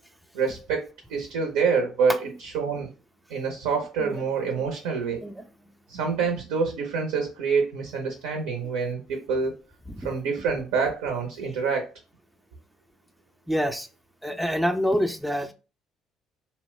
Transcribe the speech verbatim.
Respect is still there, but it's shown in a softer, more emotional way. Sometimes those differences create misunderstanding when people from different backgrounds interact. Yes, a- and I've noticed that